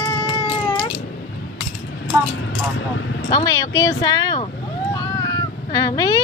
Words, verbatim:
Con mèo kêu sao? À mẹ